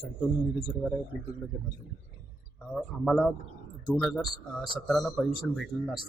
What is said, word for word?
Santosh reservoir बिल्डिंगमध्ये राहतो. आम्हाला दोन हजार सतराला पोझिशन भेटलेलं असतं.